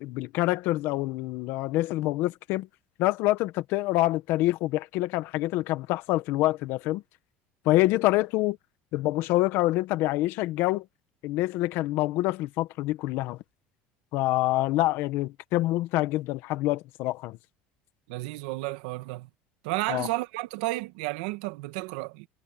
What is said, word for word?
بالكاركترز او الناس الموجوده في الكتاب، في نفس الوقت انت بتقرا عن التاريخ وبيحكي لك عن الحاجات اللي كانت بتحصل في الوقت ده، فاهم؟ فهي دي طريقته تبقى مشوقه، وان انت بيعيشك جو الناس اللي كانت موجوده في الفتره دي كلها. فلا يعني الكتاب ممتع جدا لحد دلوقتي بصراحه يعني. لذيذ والله الحوار ده. طب انا عندي اه سؤال، هو انت طيب يعني وانت بتقرا